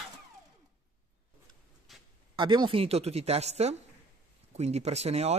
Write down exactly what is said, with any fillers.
Abbiamo finito tutti i test, quindi pressione olio.